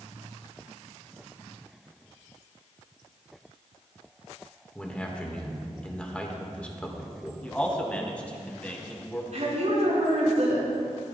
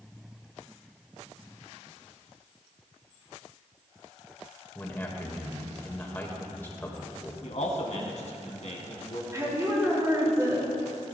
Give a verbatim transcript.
One afternoon, in the height of his public. You also managed to convey a more. Have you ever heard of the